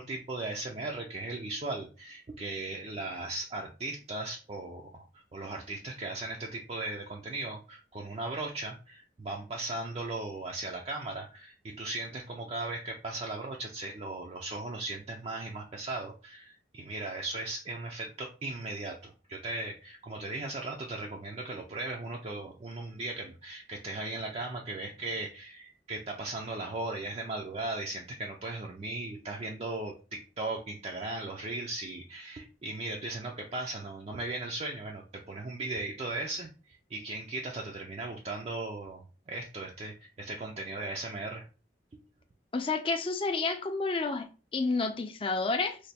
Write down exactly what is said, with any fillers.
tipo de A S M R, que es el visual, que las artistas o, o los artistas que hacen este tipo de, de contenido con una brocha van pasándolo hacia la cámara y tú sientes como cada vez que pasa la brocha se, lo, los ojos los sientes más y más pesados. Y mira, eso es un efecto inmediato. Yo te, como te dije hace rato, te recomiendo que lo pruebes uno que uno un día que, que estés ahí en la cama, que ves que, que está pasando las horas, ya es de madrugada y sientes que no puedes dormir, estás viendo TikTok, Instagram, los Reels y, y mira, tú dices, no, ¿qué pasa? No, no me viene el sueño. Bueno, te pones un videito de ese y quien quita hasta te termina gustando esto, este, este contenido de A S M R. O sea que eso sería como los hipnotizadores